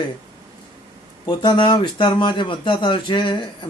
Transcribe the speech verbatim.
પોતાના વિસ્તારમાં જે મતદાતાઓ છે